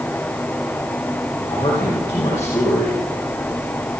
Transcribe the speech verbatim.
Parking to my story.